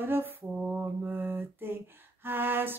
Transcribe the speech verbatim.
The former thing has